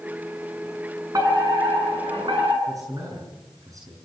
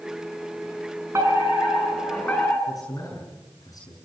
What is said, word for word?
What's the matter?